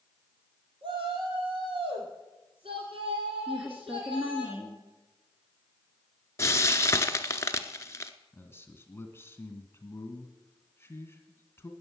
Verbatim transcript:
You have spoken my name. As his lips seemed to move, she took